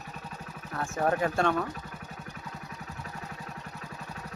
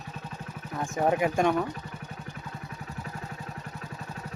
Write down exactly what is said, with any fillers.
చివరికి వెళ్తున్నాము.